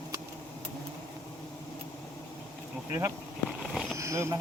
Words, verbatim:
โอเคครับเริ่มนะ